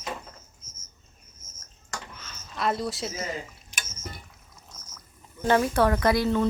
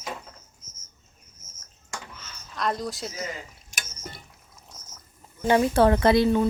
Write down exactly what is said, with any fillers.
আলুও সেদ্ধ। আমি তরকারির নুন